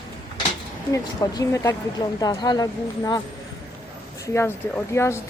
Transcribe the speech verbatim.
Więc wchodzimy, tak wygląda hala główna, przyjazdy, odjazdy.